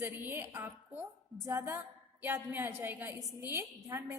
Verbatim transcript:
जरिए आपको ज़्यादा याद में आ जाएगा, इसलिए ध्यान में